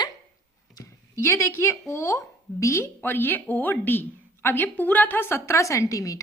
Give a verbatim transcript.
ये देखिए O B और ये ओ डी। अब ये पूरा था सत्रह सेंटीमीटर।